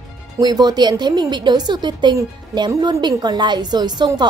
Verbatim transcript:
Ngụy Vô Tiện thấy mình bị đối xử tuyệt tình, ném luôn bình còn lại rồi xông vào